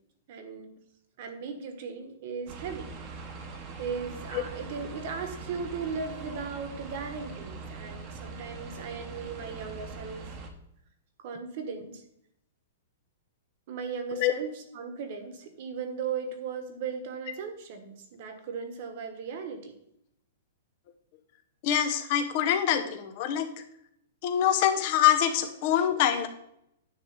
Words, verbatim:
and ambiguity is heavy. Is uh, it, it asks you to live without guarantees, and sometimes I envy my younger self confidence. My younger self's confidence, even though it was built on assumptions that couldn't survive reality. Yes, I couldn't agree more. Like, innocence has its own kind